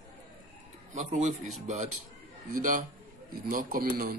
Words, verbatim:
Microwave is bad. It's either it's not coming on